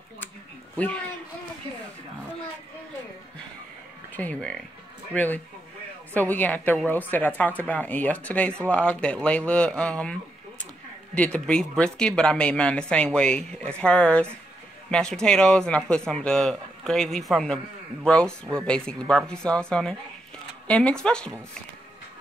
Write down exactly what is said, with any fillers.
We. Oh. January. Really? So we got the roast that I talked about in yesterday's vlog that Layla um did the beef brisket, but I made mine the same way as hers. Mashed potatoes, and I put some of the gravy from the roast with basically barbecue sauce on it, and mixed vegetables.